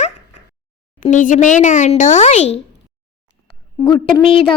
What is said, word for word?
నిజమేనా అండోయ్? గుట్ట మీద